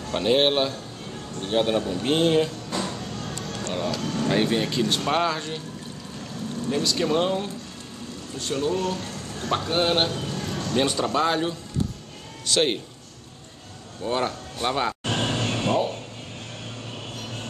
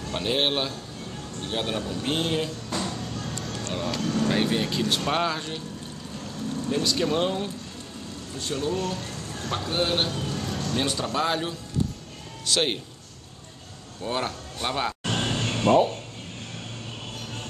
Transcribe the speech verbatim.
Panela ligada na bombinha. Olha lá. Aí vem aqui no esparge. Mesmo esquemão. Funcionou. Bacana. Menos trabalho. Isso aí. Bora lavar. Bom.